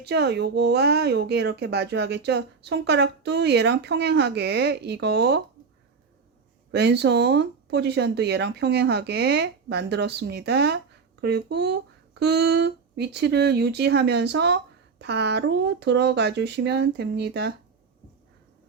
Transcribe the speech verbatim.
요거와 요게 이렇게 마주하겠죠. 손가락도 얘랑 평행하게, 이거 왼손 포지션도 얘랑 평행하게 만들었습니다. 그리고 그 위치를 유지하면서 바로 들어가 주시면 됩니다.